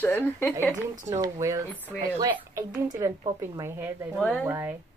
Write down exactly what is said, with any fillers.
I didn't know Wales. It's Wales. I, I didn't even pop in my head. I don't what? know why.